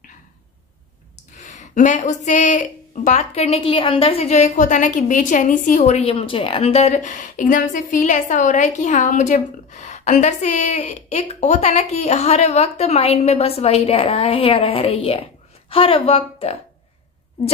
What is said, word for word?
मैं उससे बात करने के लिए अंदर से जो एक होता है ना कि बेचैनी सी हो रही है, मुझे अंदर एकदम से फील ऐसा हो रहा है कि हाँ, मुझे अंदर से एक होता है ना कि हर वक्त माइंड में बस वही रह रहा है या रह रही है हर वक्त।